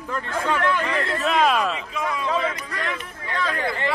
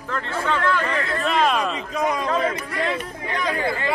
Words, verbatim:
thirty-seven, man. Yeah.